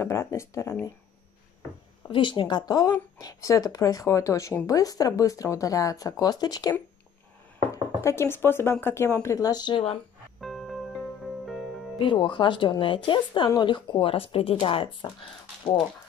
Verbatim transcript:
обратной стороны. Вишня готова. Все это происходит очень быстро. Быстро удаляются косточки. Таким способом, как я вам предложила. Беру охлажденное тесто. Оно легко распределяется по